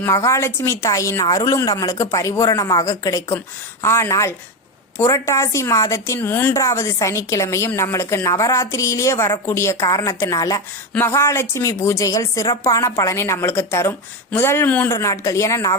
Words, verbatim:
மகாலட்சுமி தாயின் அருளும் நம்மளுக்கு பரிபூரணமாக கிடைக்கும். ஆனால் புரட்டாசி மாதத்தின் மூன்றாவது சனிக்கிழமையும் நம்மளுக்கு நவராத்திரியிலேயே வரக்கூடிய காரணத்தினால மகாலட்சுமி பூஜைகள் சிறப்பான பலனை நம்மளுக்கு தரும். முதல் மூன்று நாட்கள், ஏன்னா